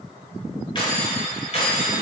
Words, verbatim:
(no speech)